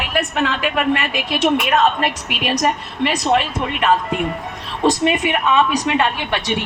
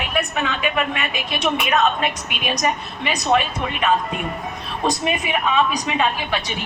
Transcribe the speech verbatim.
guidelines बनाते पर मैं देखिए जो मेरा अपना एक्सपीरियंस है, मैं सॉइल थोड़ी डालती हूँ उसमें, फिर आप इसमें डालिए बजरी,